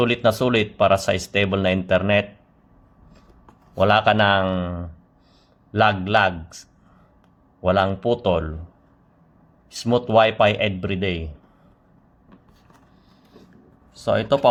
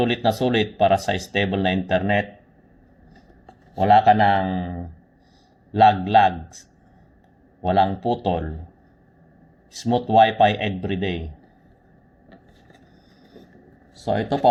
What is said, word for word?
Sulit na sulit para sa stable na internet. Wala ka ng lag-lag. Walang putol. Smooth Wi-Fi everyday. So ito po